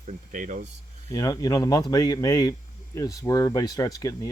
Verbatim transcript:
and potatoes. You know, you know, the month of May, May is where everybody starts getting the